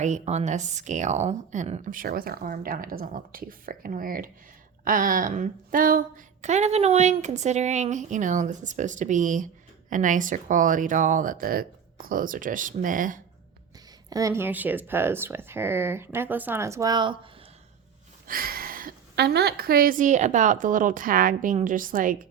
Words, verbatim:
right on this scale, and I'm sure with her arm down it doesn't look too freaking weird. Um, though kind of annoying considering, you know, this is supposed to be a nicer quality doll, that the clothes are just meh. And then here she is posed with her necklace on as well. I'm not crazy about the little tag being just like